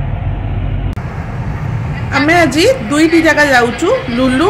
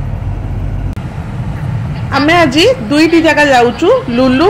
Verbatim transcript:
आमे आज दुईटी जगह जाऊचु लुलु